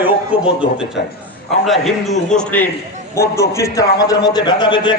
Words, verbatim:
ঐক্যবদ্ধ হতে চাই। আমরা হিন্দু, মুসলিম, বৌদ্ধ, খ্রিস্টান আমাদের মধ্যে ভেদাভেদ